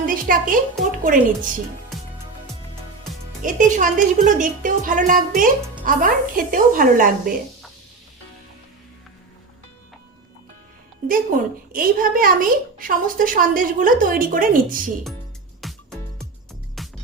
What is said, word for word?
সন্দেশটাকে coat করে নিচ্ছি। এতে সন্দেশগুলো দেখতেও ভালো লাগবে, আবার খেতেও ভালো লাগবে। দেখুন, এইভাবে আমি সমস্ত সন্দেশগুলো তৈরি করে নিচ্ছি।